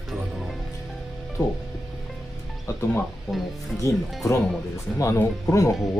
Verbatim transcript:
と、あとまあこの銀の黒のモデルですね。まああの黒の方